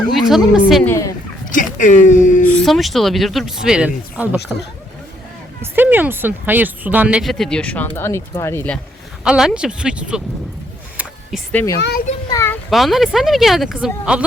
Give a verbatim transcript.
Uyutalım mı seni? Susamış da olabilir. Dur bir su verin. Evet, al bakalım. İstemiyor musun? Hayır, sudan nefret ediyor şu anda an itibariyle. Al anneciğim, su iç su. İstemiyor. Geldim ben. Banare sen de mi geldin kızım? Abla